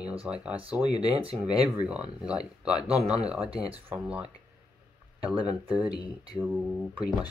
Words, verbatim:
He was like, I saw you dancing with everyone. Like, like not none of it. I danced from like eleven thirty till pretty much